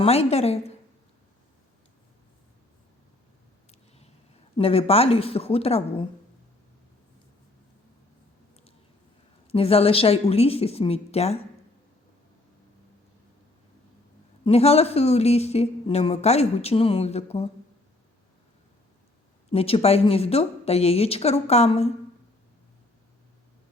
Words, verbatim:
Май не випалюй суху траву. Не залишай у лісі сміття. Не галасуй у лісі, не вмикай гучну музику. Не чіпай гніздо та яєчка руками.